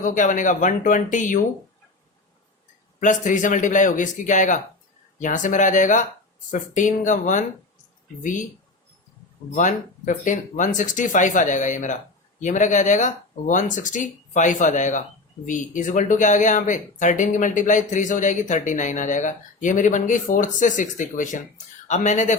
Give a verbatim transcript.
देखो क्या बनेगा, one twenty you plus three से मल्टीप्लाई होगी, इसकी क्या आएगा, यहां से मेरा आ जाएगा फिफ्टीन का one we one fifteen one sixty five आ जाएगा, ये मेरा ये मेरा क्या आ जाएगा वन सिक्सटी फाइव आ जाएगा। v इज इक्वल टू क्या आ गया यहाँ पे, थर्टीन की मल्टीप्लाई थ्री से हो जाएगी थर्टी नाइन आ जाएगा। ये मेरी बन गई फोर्थ से सिक्स्थ इक्वेशन। अब मैंने देखो